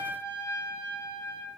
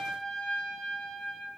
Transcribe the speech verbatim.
(no speech)